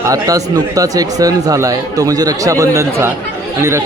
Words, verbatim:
आताच नुकताच एक सण झाला आहे तो म्हणजे रक्षाबंधनचा आणि